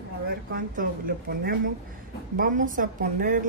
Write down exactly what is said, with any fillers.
A ver cuánto le ponemos. Vamos a poner